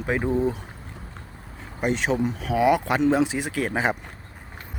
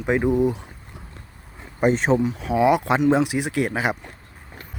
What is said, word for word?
ไปดูไปชมหอขวัญเมืองศรีสะเกษนะครับ